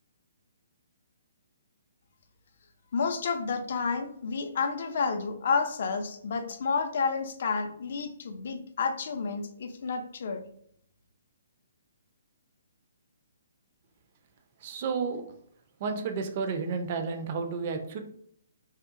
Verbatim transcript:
Most of the time, we undervalue ourselves, but small talents can lead to big achievements if nurtured. So, once we discover a hidden talent, how do we actually